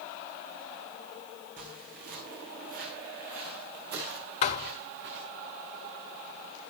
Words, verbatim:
(no speech)